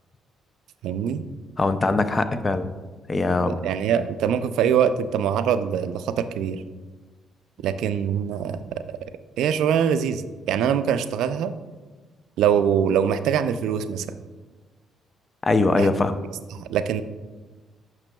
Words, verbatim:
فاهمني؟ او انت عندك حق فعلا هي. يعني هي انت ممكن في اي وقت انت معرض ل- لخطر كبير، لكن آه، هي شغلانه لذيذه. يعني انا ممكن اشتغلها لو لو محتاج اعمل فلوس مثلا. ايوه ايوه يعني فاهم. لكن